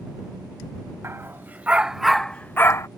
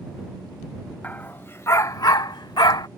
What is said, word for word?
(no speech)